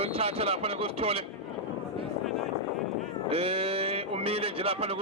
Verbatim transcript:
Nchathela lapha ngosithole eh umile nje lapha